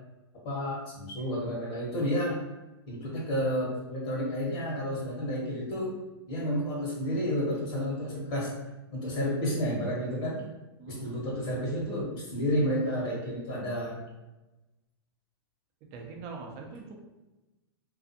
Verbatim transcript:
apa Samsung atau merek lain itu dia inputnya ke elektronik lainnya. Kalau sedangkan Daikin itu dia memang olah sendiri untuk misalnya untuk gas untuk servisnya ibaratnya itu kan distributor untuk servisnya itu sendiri mereka Daikin itu ada. Daikin kalau nggak salah itu cukup